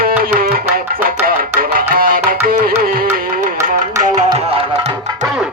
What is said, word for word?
చేయు పచ్చ కార్పుర ఆరతి మంగళ హారతి